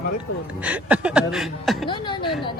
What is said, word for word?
Mariton. No, no, no, no, no.